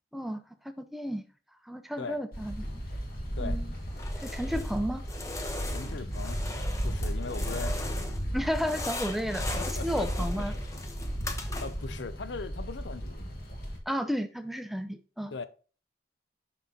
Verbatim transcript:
哦，还拍过电影，还会唱歌对。的大哥。对。嗯，是陈志朋吗？陈志朋，不是，因为我不认识。小虎队的，是有朋吗？呃，不是，他是他不是团体。啊，对，他不是团体，嗯。对。